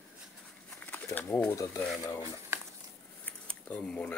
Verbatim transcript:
Ja muuta täällä on tommonen